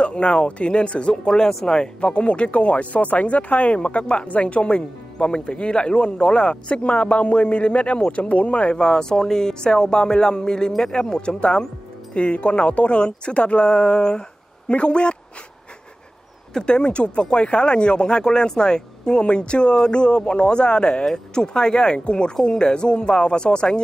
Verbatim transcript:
tượng nào thì nên sử dụng con lens này. Và có một cái câu hỏi so sánh rất hay mà các bạn dành cho mình và mình phải ghi lại luôn, đó là Sigma ba mươi mi li mét f một chấm bốn này và Sony Cell ba mươi lăm mi li mét f một chấm tám thì con nào tốt hơn? Sự thật là mình không biết. Thực tế mình chụp và quay khá là nhiều bằng hai con lens này, nhưng mà mình chưa đưa bọn nó ra để chụp hai cái ảnh cùng một khung để zoom vào và so sánh như